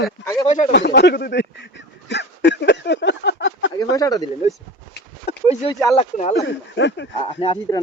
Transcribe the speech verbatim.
আগে পয়সাটা দিলেন মার কত দেই আগে পয়সাটা দিলেন হইছে হইছে হইছে আল্লাহ না আল্লাহ আপনি আশি